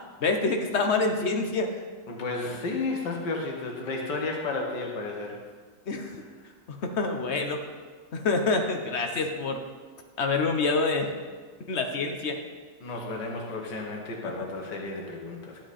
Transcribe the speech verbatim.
¿Ves? Dice que está mal en ciencia. Pues sí, estás peorcito. La historia es para ti, al parecer. Bueno, gracias por haberme enviado de la ciencia. Nos veremos próximamente para otra serie de preguntas.